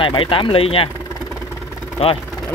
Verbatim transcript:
này bảy tám ly nha. Rồi